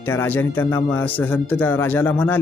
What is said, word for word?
त्या राजाने त्यांना संत त्या राजाला म्हणाले